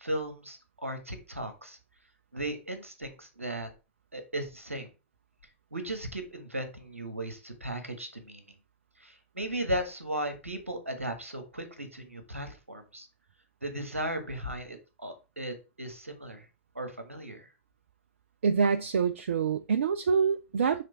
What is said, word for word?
films, or TikToks, the instincts that i- is the same. We just keep inventing new ways to package the meaning. Maybe that's why people adapt so quickly to new platforms. The desire behind it all, it is similar or familiar. That's so true. And also, that